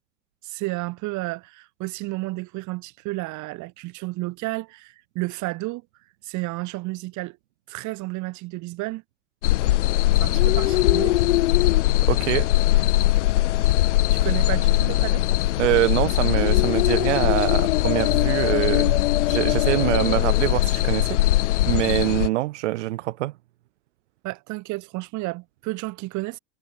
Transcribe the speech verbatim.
C'est un peu euh, aussi le moment de découvrir un petit peu la, la culture locale. Le fado, c'est un genre musical très emblématique de Lisbonne. C'est un petit peu particulier. Ok. Tu connais pas du tout le fado? Euh, non, ça me, ça me dit rien à première vue. Euh, j'ai- j'essayais de me, me rappeler, voir si je connaissais. Mais non, je, je ne crois pas. Bah, t'inquiète, franchement, il y a peu de gens qui connaissent.